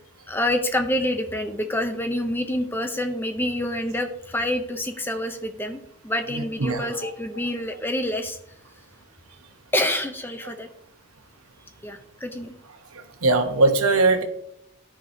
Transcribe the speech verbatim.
Uh, it's completely different because when you meet in person, maybe you end up five to six hours with them, but in video Yeah. calls, it would be le- very less. Sorry for that. Yeah, continue. Yeah, virtual reality.